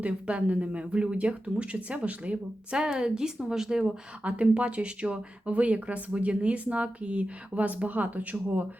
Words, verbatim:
бути впевненими в людях, тому що це важливо. Це дійсно важливо, а тим паче, що ви якраз водяний знак і у вас багато чого